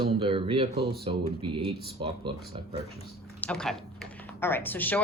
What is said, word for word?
cylinder vehicle, so it would be eight spark plugs I purchased. Okay. All right. So show